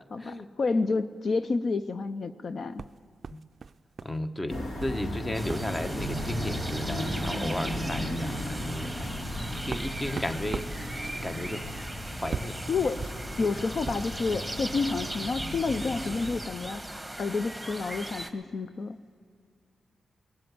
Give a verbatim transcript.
好吧，或者你就直接听自己喜欢听的歌单。嗯，对，自己之前留下来的那个经典歌单，然后偶尔翻一下，听一听感觉感觉就怀念。因为我有时候吧，就是会经常听，然后听到一段时间就感觉耳朵就疲劳，又想听新歌。